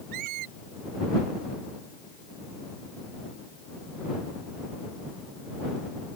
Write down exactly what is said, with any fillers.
(no speech)